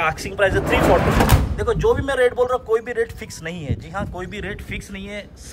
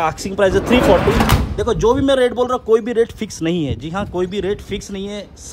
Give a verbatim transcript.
Asking price है three forty. देखो जो भी मैं रेट बोल रहा हूँ कोई भी रेट फिक्स नहीं है जी हाँ, कोई भी रेट फिक्स नहीं है।